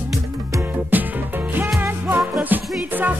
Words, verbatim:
Can't walk the streets of